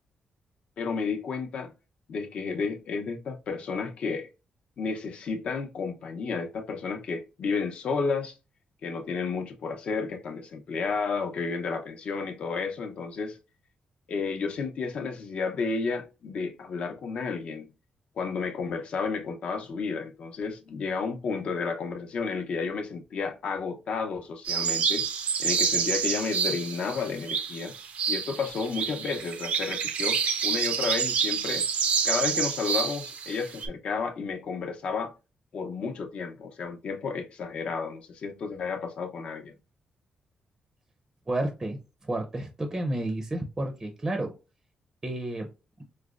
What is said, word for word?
pero me di cuenta de que es de, es de estas personas que necesitan compañía, de estas personas que viven solas, que no tienen mucho por hacer, que están desempleadas o que viven de la pensión y todo eso. Entonces, eh, yo sentí esa necesidad de ella de hablar con alguien cuando me conversaba y me contaba su vida. Entonces, llegaba un punto de la conversación en el que ya yo me sentía agotado socialmente, en el que sentía que ella me drenaba la energía. Y esto pasó muchas veces, o sea, se repitió una y otra vez y siempre, cada vez que nos saludamos, ella se acercaba y me conversaba por mucho tiempo, o sea, un tiempo exagerado. No sé si esto te haya pasado con alguien. Fuerte, fuerte esto que me dices, porque claro, eh,